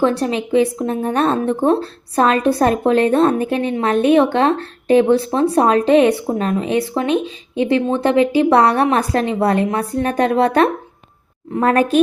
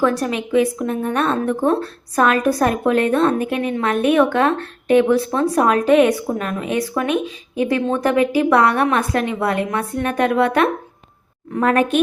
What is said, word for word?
కొంచెం ఎక్కువ వేసుకున్నాం కదా, అందుకు సాల్ట్ సరిపోలేదు. అందుకే నేను మళ్ళీ ఒక టేబుల్ స్పూన్ సాల్ట్ వేసుకున్నాను. వేసుకొని ఇవి మూత పెట్టి బాగా మసలనివ్వాలి. మసిలిన తర్వాత మనకి